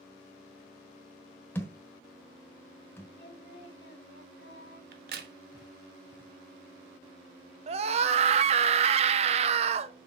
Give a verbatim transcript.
(no speech)